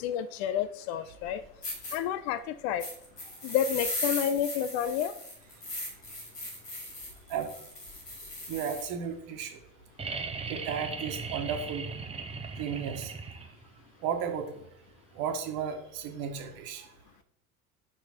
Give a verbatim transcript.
using a Jared sauce, right? I might have to try that next time I make lasagna. Ab- You absolutely should. It had this wonderful creaminess. What about you? What's your signature dish?